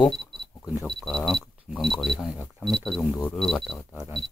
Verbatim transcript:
근접각 중간거리 한 약 삼 미터 정도를 왔다 갔다 하라는